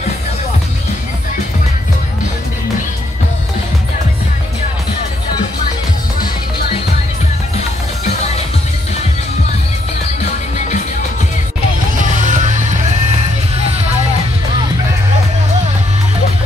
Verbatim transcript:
(no speech)